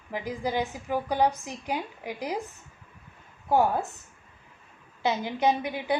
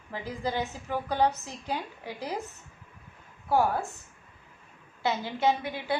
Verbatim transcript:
What is the reciprocal of secant? It is cos. Tangent can be written